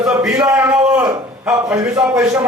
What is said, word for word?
bill आहे अंगावर हा फळवीचा पैसे